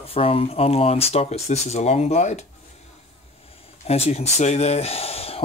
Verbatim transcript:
from online stockists. This is a long blade. As you can see there,